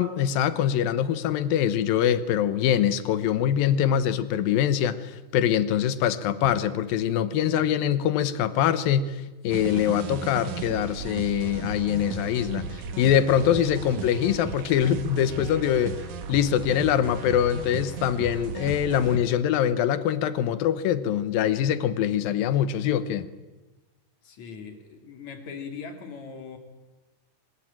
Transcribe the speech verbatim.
estaba considerando justamente eso y yo, eh, pero bien, escogió muy bien temas de supervivencia, pero y entonces para escaparse, porque si no piensa bien en cómo escaparse, eh, le va a tocar quedarse ahí en esa isla. Y de pronto si se complejiza, porque después donde, eh, listo, tiene el arma, pero entonces también eh, la munición de la bengala cuenta como otro objeto, ya ahí sí se complejizaría mucho, ¿sí o qué? Sí, me pediría como